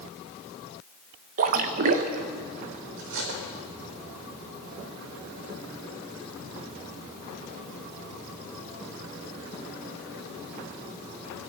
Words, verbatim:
(no speech)